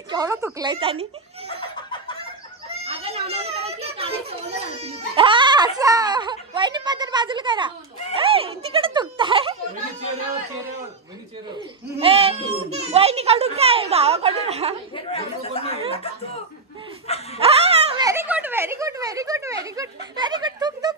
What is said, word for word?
केवढा थुकलाय त्यानी. हा असं वहिनी पदर बाजूला करा. तिकडे थुकताय वहिनी कडून काय भावाकडून. Very good very good very good very good very good थुक थुक